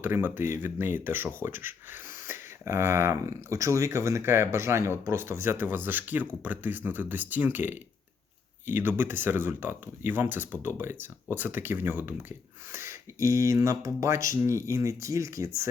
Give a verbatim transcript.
отримати від неї те, що хочеш. У чоловіка виникає бажання от просто взяти вас за шкірку, притиснути до стінки і добитися результату. І вам це сподобається. Оце такі в нього думки. І на побаченні, і не тільки, це